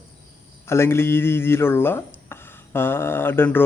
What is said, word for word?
അല്ലെങ്കിൽ ഈ രീതിയിലുള്ള ഡെൻഡ്രോ